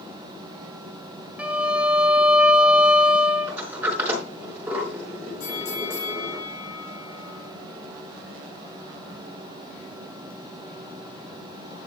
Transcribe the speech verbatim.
(no speech)